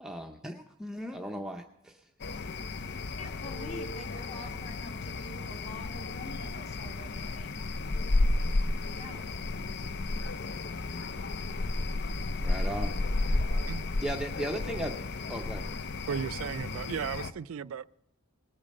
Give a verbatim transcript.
Um, I don't know why. I can't believe that you're offering them to do a longer run than this already. Yeah. Right on. Yeah, the, the other thing I... Oh, go ahead. What you were saying about... Yeah, I was thinking about